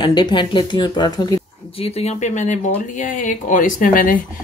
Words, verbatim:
अंडे फेंट लेती हूँ पराठों की। जी तो यहाँ पे मैंने बॉल लिया है एक और इसमें मैंने